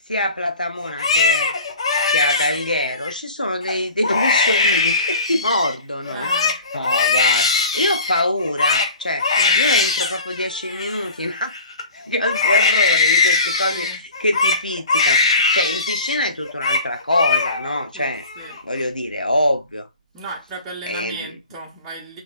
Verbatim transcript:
sia Platamona che, che Adalghero ci sono dei, dei pesciolini che ti mordono. No, guarda, io ho paura, cioè io entro proprio dieci minuti, no? Io ho il terrore di queste cose che ti pizzicano. Cioè in piscina è tutta un'altra cosa, no? Cioè, sì. Voglio dire, è ovvio. No, è proprio allenamento, eh. Vai lì.